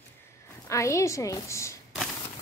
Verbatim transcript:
Aí, gente,